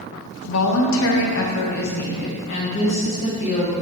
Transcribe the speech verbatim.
Voluntary effort is needed, and this is the field